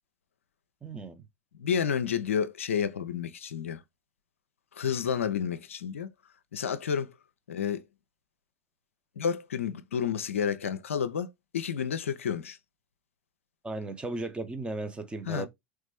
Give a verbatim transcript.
Hımm. Bir an önce diyor şey yapabilmek için diyor. Hızlanabilmek için diyor. Mesela atıyorum e, dört gün durması gereken kalıbı iki günde söküyormuş. Aynen. Çabucak yapayım da hemen satayım Ha, para.